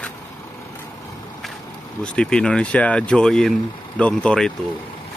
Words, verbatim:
Bus T V Indonesia join Dom Toretto.